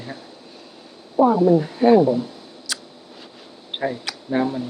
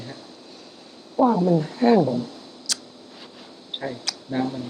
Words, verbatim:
ว่ามันแห้งผมใช่น้ำมัน